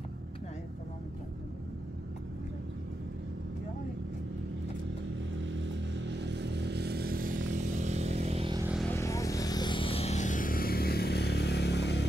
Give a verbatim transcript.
Nej, inte vanligt. Ja.